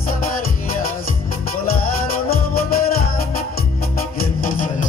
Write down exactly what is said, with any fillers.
Marías, volar o no volverán, y el consuelo